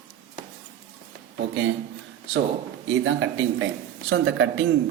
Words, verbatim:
Okay, so இதுதான் cutting plane. So இந்த cutting